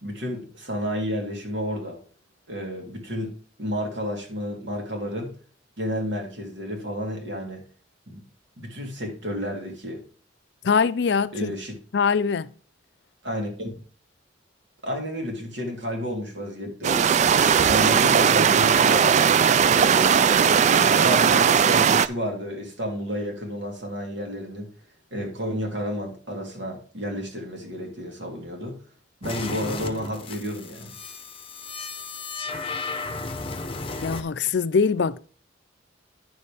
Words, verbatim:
Bütün sanayi yerleşimi orada. Ee, bütün markalaşma, markaların genel merkezleri falan, yani bütün sektörlerdeki Kalbi ya, Türk e, şir- kalbi. aynen aynen öyle, Türkiye'nin kalbi olmuş vaziyette. Yani hatta bir sanayi bölgesi vardı İstanbul'a yakın olan sanayi yerlerinin e, Konya Karaman arasına yerleştirilmesi gerektiğini savunuyordu. Ben de bu arada ona hak veriyordum yani. Ya haksız değil bak.